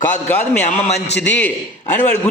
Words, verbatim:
కాదు కాదు మీ అమ్మ మంచిది అని వాడు